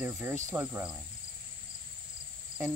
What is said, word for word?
They're very slow growing.